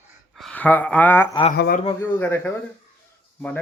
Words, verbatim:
હા આ આ સવારમાં કેવું કરે ખબર મને